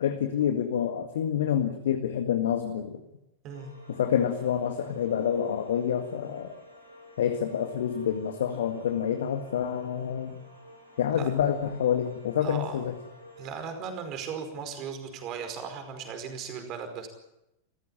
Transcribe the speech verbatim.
غير كتير بيبقوا في منهم كتير بيحب النصب مم. وفاكر نفسه هو ناصح هيبقى دولة عربية فهيكسب بقى فلوس بالنصيحة من غير ما يتعب ف يعذب لا بقى اللي حواليه وفاكر نفسه اه ذكي. لا انا اتمنى ان الشغل في مصر يظبط شويه صراحه، احنا مش عايزين نسيب البلد بس.